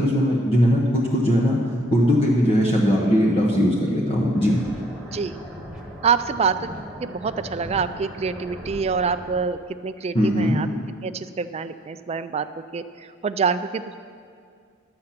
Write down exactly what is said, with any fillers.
उसमें जो है ना कुछ-कुछ जो है ना उर्दू के भी जो है शब्दावली लफ्ज़ यूज़ कर लेता हूँ। जी। जी। आपसे बात करके बहुत अच्छा लगा, आपकी क्रिएटिविटी और आप अ, कितने हुँ, क्रिएटिव हैं, आप हुँ। कितनी अच्छी कविताएँ लिखते हैं, इस बारे में बात करके और जान कर के